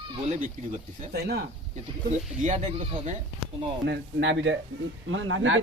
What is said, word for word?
বলে বিক্রি করতেছে, তাই না? কিন্তু রিয়া দেখলো সবে কোনো নাভিটা মানে নাভি